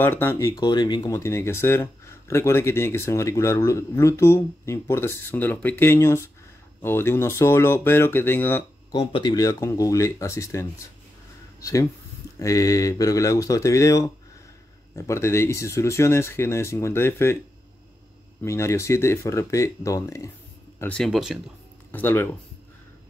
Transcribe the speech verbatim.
Compartan y cobren bien como tiene que ser. Recuerden que tiene que ser un auricular Bluetooth, no importa si son de los pequeños o de uno solo, pero que tenga compatibilidad con Google Assistant. ¿Sí? Eh, espero que les haya gustado este video. De parte de Easy Soluciones, G nueve cincuenta F, binario siete F R P D O N E al cien por ciento. Hasta luego.